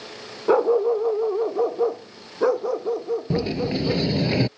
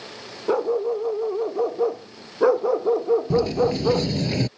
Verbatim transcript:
(no speech)